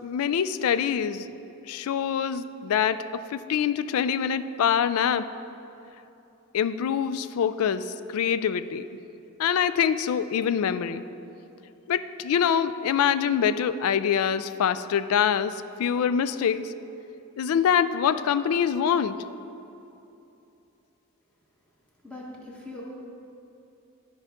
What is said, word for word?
Many studies shows that a fifteen to twenty minute power nap improves focus, creativity, and I think so even memory. But you know, imagine better ideas, faster tasks, fewer mistakes. Isn't that what companies want? But if you